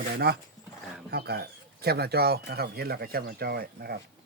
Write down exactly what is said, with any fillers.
ได้เนาะเท่ากับแคปหน้าจอนะครับเห็นแล้วก็แคปหน้าจอไว้นะครับ